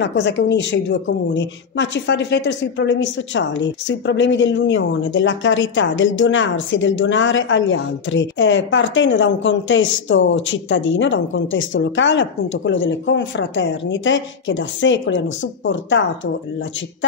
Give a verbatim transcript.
una cosa che unisce i due comuni, ma ci fa riflettere sui problemi sociali, sui problemi dell'unione, della carità, del donarsi e del donare agli altri, eh, partendo da un contesto cittadino, da un contesto locale, appunto quello delle confraternite, che da secoli hanno supportato la città